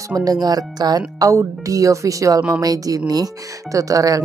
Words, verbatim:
mendengarkan audio visual Mama Eji nih tutorialnya.